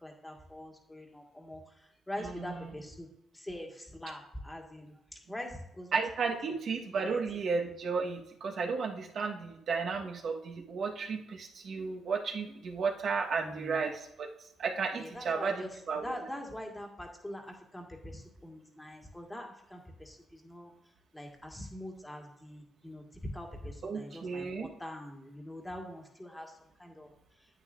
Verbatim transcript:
like that for us growing up. Omo, rice without pepper soup, safe slap, as in rice goes with I can eat everything. it, but I don't really enjoy it because I don't understand the dynamics of the watery stew, watery the water and the Mm. rice. But I can eat Yeah, it. that's I've why I had it just before. that that's why that particular African pepper soup own is nice, because that African pepper soup is not like as smooth as the you know typical pepper soup that is just like water, Okay. and you know that one still has some kind of